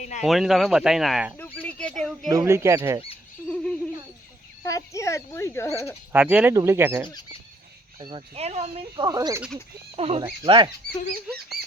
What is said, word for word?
હોળી તો અમે બતાવીને આયા ડુપ્લિકેટ એવું કે ડુપ્લિકેટ છે સાચી વાત બોલજો સાચી એટલે ડુપ્લિકેટ છે એન મમ્મી કો લાય